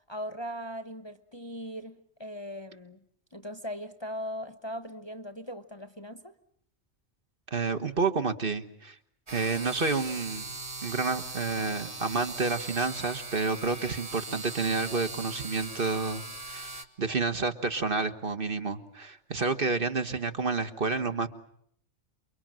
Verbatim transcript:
ahorrar, invertir. Em, entonces ahí he estado, he estado aprendiendo. ¿A ti te gustan las finanzas? Eh, un poco como a ti. Eh, no soy un, un gran eh, amante de las finanzas, pero creo que es importante tener algo de conocimiento de finanzas personales como mínimo. Es algo que deberían de enseñar como en la escuela, en los más